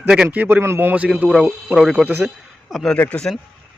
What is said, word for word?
দেখেন কি পরিমাণ মৌমাছি কিন্তু উড়া উড়াউড়ি করতেছে, আপনারা দেখতেছেন।